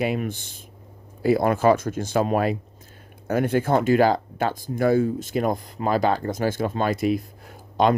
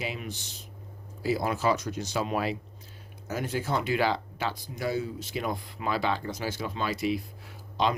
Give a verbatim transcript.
games on a cartridge in some way. And if they can't do that, that's no skin off my back, that's no skin off my teeth. I'm